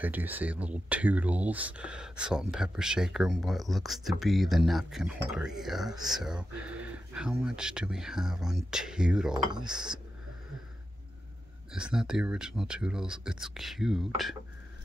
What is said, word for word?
I do see little Toodles salt and pepper shaker and what looks to be the napkin holder. Yeah, so how much do we have on Toodles? Isn't that the original Toodles? It's cute.